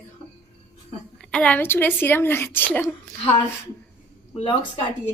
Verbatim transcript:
আর আমি চুলে সিরাম লাগাচ্ছিলাম আর লক্স কাটিয়ে